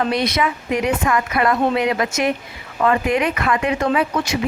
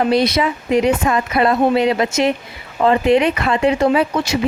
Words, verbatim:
हमेशा तेरे साथ खड़ा हूँ मेरे बच्चे, और तेरे खातिर तो मैं कुछ भी